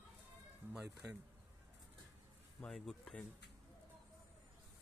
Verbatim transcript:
my friend, my good friend.